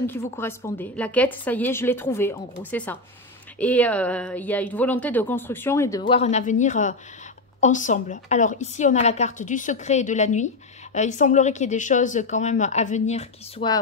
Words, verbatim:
qui vous correspondait. La quête, ça y est, je l'ai trouvée, en gros, c'est ça. Et euh, il y a une volonté de construction et de voir un avenir euh, ensemble. Alors ici, on a la carte du secret et de la nuit. Euh, il semblerait qu'il y ait des choses quand même à venir qui soient